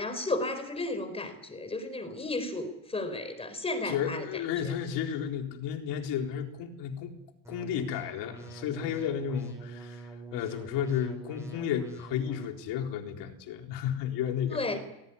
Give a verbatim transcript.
然后七九八就是另一种感觉，就是那种艺术氛围的现代就是化的感觉。而且它是其实是那个您您还记得它是工那工工地改的，所以它有点那种呃怎么说，就是工工业和艺术结合那感觉，有点那感觉。对，